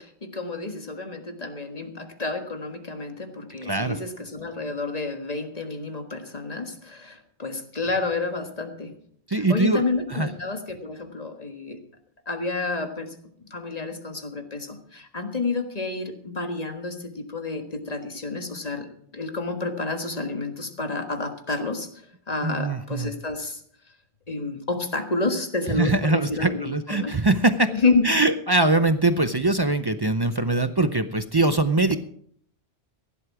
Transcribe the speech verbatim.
Y como dices, obviamente también impactaba económicamente, porque si Claro. dices que son alrededor de veinte mínimo personas, pues claro, era bastante. Sí, y te Oye, digo también me ajá. comentabas que, por ejemplo, eh, había pers familiares con sobrepeso, ¿han tenido que ir variando este tipo de de tradiciones? O sea, el cómo preparan sus alimentos para adaptarlos a, pues, Ujú. estas, em, obstáculos de salud, por decirlo de alguna Obstáculos. forma. Ah, obviamente, pues ellos saben que tienen una enfermedad porque, pues, tíos son médi